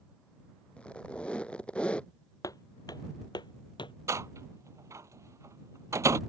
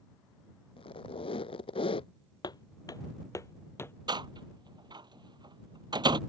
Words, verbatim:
(no speech)